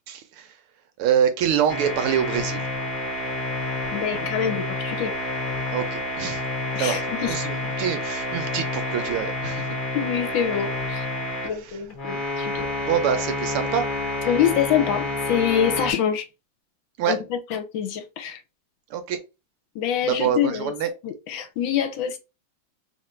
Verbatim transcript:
Euh, quelle langue est parlée au Brésil? Ben, quand même du portugais. Ok, ça va. C'est une petite, une petite pour clôturer. Oui, c'est bon. Donc, euh, portugais. Bon, bah, c'était sympa. Oui, c'était sympa. C'est, ça change. Ça Ouais, me fait un plaisir. ok. Ben, Bah, je bon, te bonne laisse. journée. Oui, oui, à toi aussi.